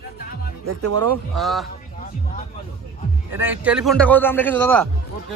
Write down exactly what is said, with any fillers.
দেখতে পারো। এটা টেলিফোনটা কত দাম রেখেছো দাদা?